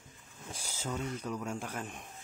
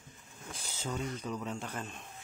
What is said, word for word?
Sorry kalau berantakan.